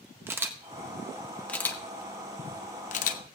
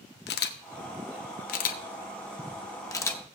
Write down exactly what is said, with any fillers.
(no speech)